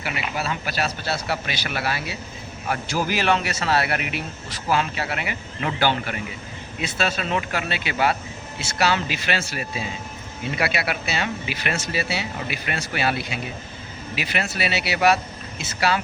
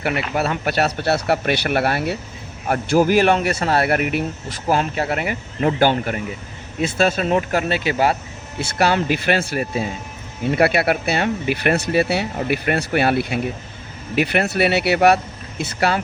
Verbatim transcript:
करने के बाद हम पचास पचास का प्रेशर लगाएंगे और जो भी एलोंगेशन आएगा रीडिंग उसको हम क्या करेंगे, नोट डाउन करेंगे। इस तरह से नोट करने के बाद इसका हम डिफरेंस लेते हैं, इनका क्या करते हैं हम डिफरेंस लेते हैं और डिफरेंस को यहाँ लिखेंगे। डिफरेंस लेने के बाद इसका हम